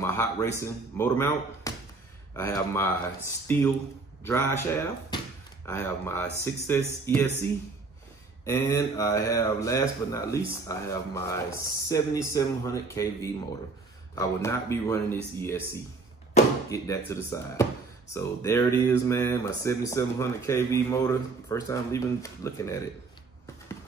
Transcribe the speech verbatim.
my hot racing motor mount. I have my steel drive shaft. I have my Success E S C. And I have, last but not least, I have my seventy-seven hundred K V motor. I will not be running this E S C. Get that to the side. So there it is, man, my seventy-seven hundred K V motor. First time even looking at it.